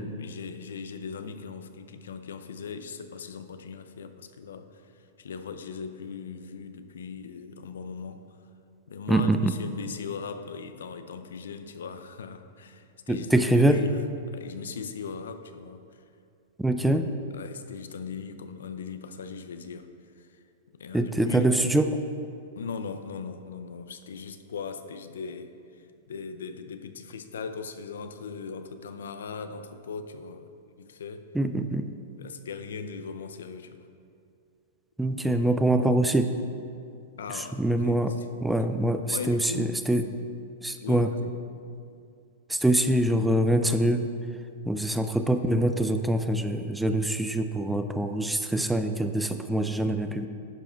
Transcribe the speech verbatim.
J'ai des amis qui en, qui, qui, qui en faisaient, je ne sais pas s'ils ont continué à faire parce que là, je les vois, je les ai plus vus depuis un bon moment. Mais moi, mm -hmm. je me suis essayé au rap étant, étant plus jeune, tu vois. T'écrivais? Je me suis essayé au rap, tu vois. Ok. Ouais, c'était juste un délire, comme un délire passager, je vais dire. Et t'es allé au studio? Non, non, non, non, non, non. C'était juste quoi? C'était juste des, des, des, des petits freestyles qu'on se faisait entre, entre camarades, entre potes, tu vois. Vite fait. Mm -hmm. C'était rien de vraiment sérieux, tu vois. Ok, moi pour ma part aussi. Ah, Mais moi, ouais, moi ouais, c'était aussi, c'était, c'est- ouais, c'était aussi genre euh, rien de sérieux. On faisait ça entre potes, mais moi de temps en temps, enfin, j'ai- j'allais au studio pour, euh, pour enregistrer ça et garder ça pour moi, j'ai jamais rien pu.